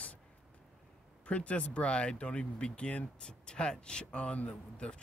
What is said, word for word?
Princess Bride don't even begin to touch on the, the